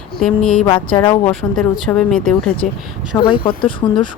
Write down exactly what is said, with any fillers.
তেমনি এই বাচ্চারাও বসন্তের উৎসবে মেতে উঠেছে। সবাই কত সুন্দর